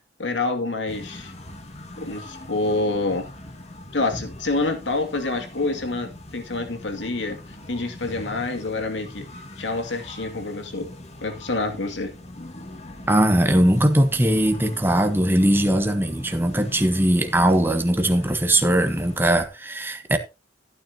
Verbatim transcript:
Ou era algo mais, vamos supor, sei lá, se- semana tal fazia mais coisa, semana, tem semana que não fazia, tem dia que fazia mais, ou era meio que tinha aula certinha com o professor? Como é que funcionava com você? Ah, eu nunca toquei teclado religiosamente. Eu nunca tive aulas, nunca tive um professor, nunca.